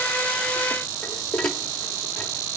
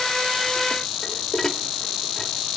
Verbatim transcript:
(no speech)